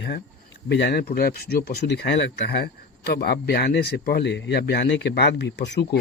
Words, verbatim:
है बेजाने प्रोडक्ट्स जो पशु दिखाने लगता है, तब आप ब्याने से पहले या ब्याने के बाद भी पशु को